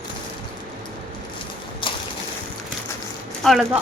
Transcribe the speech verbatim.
அவ்வளோதான்.